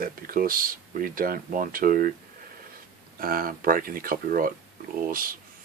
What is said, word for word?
that because we don't want to uh, break any copyright laws